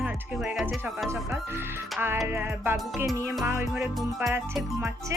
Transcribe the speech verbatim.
আজকে হয়ে গেছে সকাল সকাল। আর বাবুকে নিয়ে মা ওই ঘরে ঘুম পাড়াচ্ছে, ঘুমাচ্ছে।